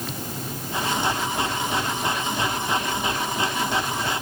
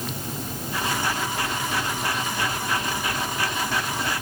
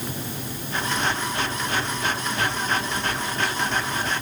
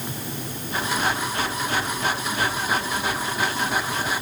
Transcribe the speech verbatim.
(no speech)